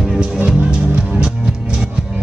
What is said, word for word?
(no speech)